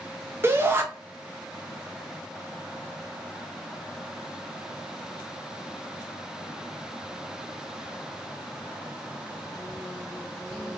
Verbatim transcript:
(no speech)